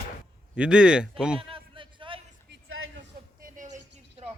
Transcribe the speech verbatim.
Іди. Це я назначаю спеціально, щоб ти не летів трохи.